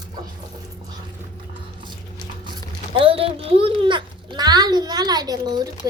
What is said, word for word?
ஒரு மூணு நாலு நாள் ஆயிடுங்க உருப்பு.